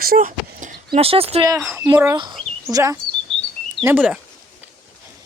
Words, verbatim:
що нашествия мора вже не буде.